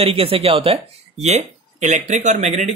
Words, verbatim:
तरीके से क्या होता है, ये इलेक्ट्रिक और मैग्नेटिक